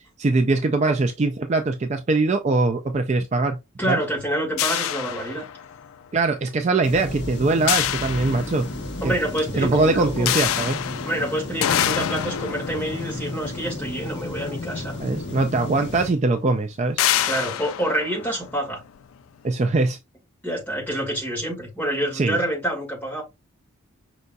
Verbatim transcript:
si te tienes que tomar esos quince platos que te has pedido o, o prefieres pagar. Claro, que al final lo que pagas es una barbaridad. Claro, es que esa es la idea, que te duela, es que también, macho. Hombre, no puedes pedir... un poco de conciencia, ¿sabes? Hombre, no puedes pedir cincuenta platos, comerte medio y decir, no, es que ya estoy lleno, me voy a mi casa. ¿Sabes? No, te aguantas y te lo comes, ¿sabes? Claro, o, o revientas o paga. Eso es. Ya está, que es lo que he hecho yo siempre. Bueno, yo, sí. yo he reventado, nunca he pagado.